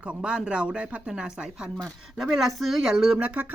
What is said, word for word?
ของบ้านเราได้พัฒนาสายพันธุ์มาแล้วเวลาซื้ออย่าลืมนะคะ